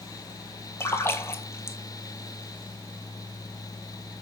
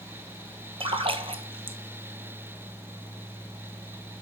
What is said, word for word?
(no speech)